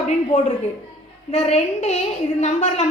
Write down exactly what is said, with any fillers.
அப்படின்னு போட்டிருக்கு. இந்த ரெண்டு இது நம்பரில்